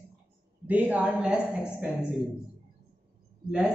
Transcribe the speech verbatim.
they are less expensive. Less